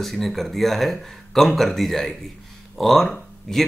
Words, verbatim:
किसी ने कर दिया है, कम कर दी जाएगी और ये